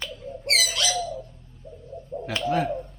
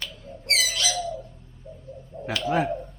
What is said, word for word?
Nak na.